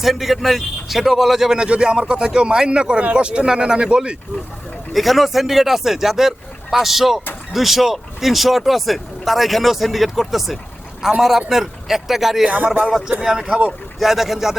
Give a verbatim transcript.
Syndicate নাই সেটাও বলা যাবে না, যদি আমার কথা কেউ মাইন্ড না করেন, কষ্ট না নেন আমি বলি। এখানেও সিন্ডিকেট আছে, যাদের পাঁচশো দুইশো তিনশো অটো আছে তারা এখানেও সিন্ডিকেট করতেছে। আমার আপনার একটা গাড়ি আমার বাল বাচ্চা নিয়ে আমি খাবো, যাই দেখেন যাদের